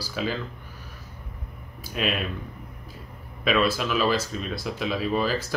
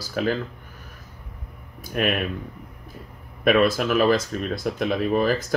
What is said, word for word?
Escaleno. Eh, pero esa no la voy a escribir, esa te la digo extra.